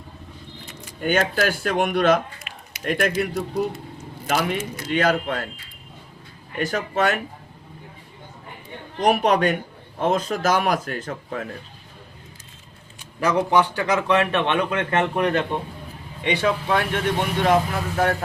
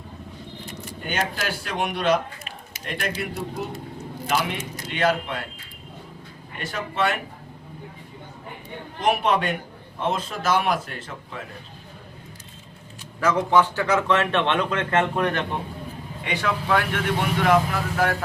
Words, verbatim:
এই একটা এসছে বন্ধুরা, এটা কিন্তু খুব দামি রিয়ার কয়েন। এসব কয়েন কম পাবেন, অবশ্য দাম আছে এসব কয়েনের। দেখো পাঁচ টাকার কয়েনটা ভালো করে খেয়াল করে দেখো। এইসব কয়েন যদি বন্ধুরা আপনাদের দ্বারা